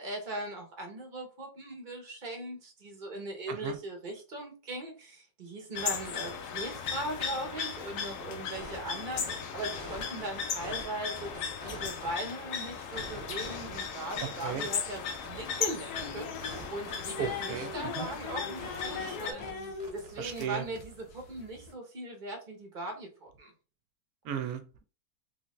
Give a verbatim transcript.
Eltern auch andere Puppen geschenkt, die so in 'ne Mhm. ähnliche Richtung gingen. Die hießen dann, äh, Petra, glaube ich, und noch irgendwelche anderen, aber die konnten dann teilweise ihre Beine nicht so bewegen wie Barbie. Barbie Okay. hat ja so Klickgelenke und die Okay. Gesichter Mhm. waren auch nicht so schön. Deswegen waren Verstehe. mir diese Puppen nicht so viel wert wie die Barbie-Puppen. Mhm.